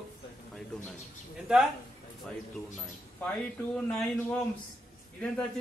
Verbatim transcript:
Five two nine ఎంత five two nine five two nine Ohm's. ఇదెంత?